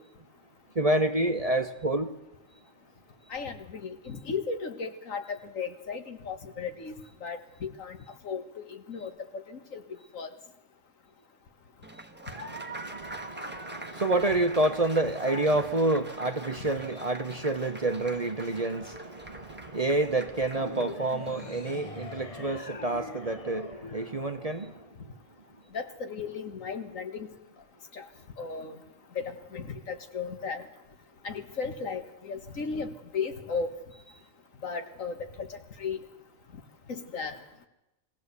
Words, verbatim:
humanity as whole. I agree. It's easy to get caught up in the exciting possibilities, but we can't afford to ignore the potential pitfalls. So, what are your thoughts on the idea of uh, artificial artificial general intelligence, A I that can uh, perform uh, any intellectual task that uh, a human can? That's the really mind-blending stuff. Uh, the documentary touched on that, and it felt like we are still a ways off, but uh, the trajectory is there.